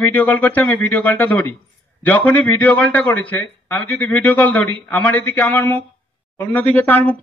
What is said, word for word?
Video call করছে, আমি video কলটা ধরি। যখনই ভিডিও কলটা করেছে, আমি যদি ভিডিও কল ধরি, আমার এদিকে আমার মুখ, অন্যদিকে তার মুখ